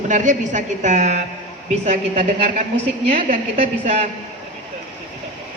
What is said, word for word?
Sebenarnya bisa kita bisa kita dengarkan musiknya dan kita bisa